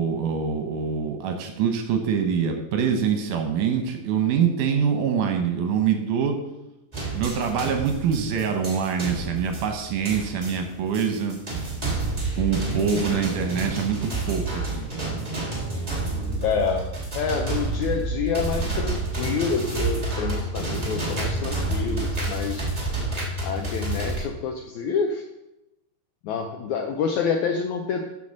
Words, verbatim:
ou, ou atitudes que eu teria presencialmente, eu nem tenho online. Eu não me dou... Meu trabalho é muito zero online, assim, a minha paciência, a minha coisa com o povo na internet é muito pouco. Assim. É, é, no dia a dia é mais tranquilo, eu tenho que fazer eu tô mais tranquilo, mas a internet eu posso dizer, não, eu gostaria até de não ter